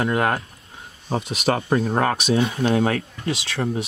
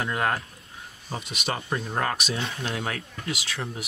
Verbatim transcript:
under that. I'll have to stop bringing rocks in, and then I might just trim this